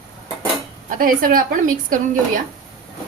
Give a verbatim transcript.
आता हे सगळं आपण मिक्स करून घेऊया.